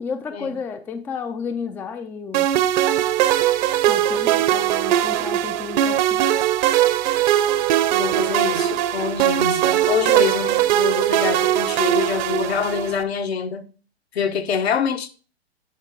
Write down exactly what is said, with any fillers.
E outra coisa É. é, tenta organizar aí o seu tempo pra encontrar um tempinho pra ti. Eu vou fazer isso com urgência. Hoje mesmo, eu vou pegar aqui contigo, já vou reorganizar minha agenda, ver o que que é realmente